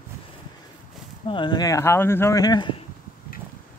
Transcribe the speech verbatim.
Oh, they got houses over here.